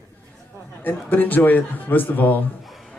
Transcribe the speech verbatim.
and but enjoy it most of all.